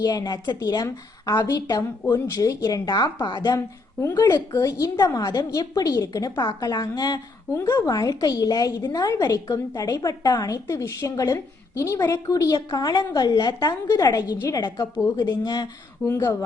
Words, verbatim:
நட்சத்திரம் அவிட்டம் ஒன்று இரண்டாம் பாதம். உங்களுக்கு இந்த மாதம் எப்படி இருக்குன்னு பார்க்கலாங்க. உங்க வாழ்க்கையில இது நாள் வரைக்கும் தடைப்பட்ட அனைத்து விஷயங்களும் இனி வரக்கூடிய காலங்கள்ல தங்கு தடையின்றி நடக்க போகுதுங்க. உங்க